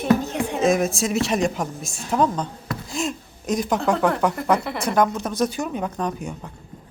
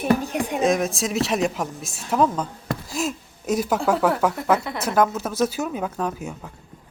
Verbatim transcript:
Seni keselim. Evet, seni bir kel yapalım biz. Tamam mı? Elif bak bak bak bak. Bak tırnağımı buradan uzatıyorum ya, bak ne yapıyor bak.